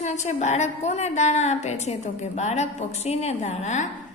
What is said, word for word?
છે બાળક કોને દાણા આપે છે? તો કે બાળક પક્ષીને દાણા